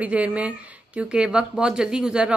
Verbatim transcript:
थोड़ी देर में, क्योंकि वक्त बहुत जल्दी गुजर रहा